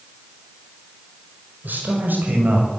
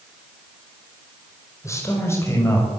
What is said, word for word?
The stars came out.